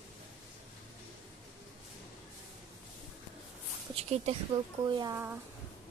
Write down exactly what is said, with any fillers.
Počkejte chvilku, já